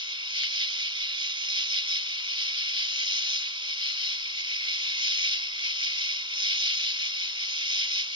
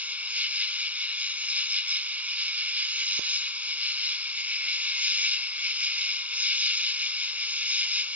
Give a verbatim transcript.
(no speech)